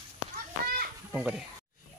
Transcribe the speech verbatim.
Tunggu deh.